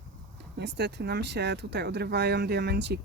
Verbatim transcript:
Niestety nam się tutaj odrywają diamenciki.